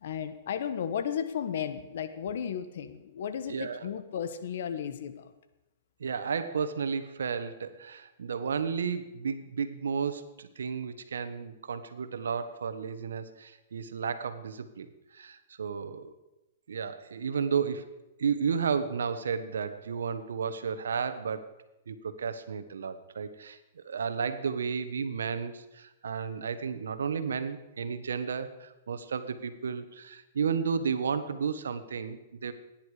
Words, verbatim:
And I don't know, what is it for men? Like, what do you think? What is it that Yeah, you personally are lazy about? yeah. I personally felt the only big, big most thing which can contribute a lot for laziness is lack of discipline. So yeah, even though if you, you have now said that you want to wash your hair, but you procrastinate a lot, right? I like the way we men's, and I think not only men, any gender, most of the people, even though they want to do something, they